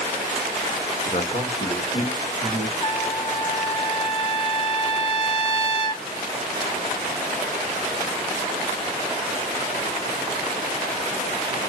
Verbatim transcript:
D'accord, tu le fais toujours.